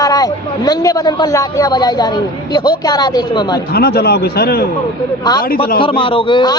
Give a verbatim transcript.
आ रहा है, नंगे बदन पर लाठियां बजाई जा रही हैं। ये हो क्या रहा है देश में हमारे? थाना जलाओगे सर, आप पत्थर मारोगे।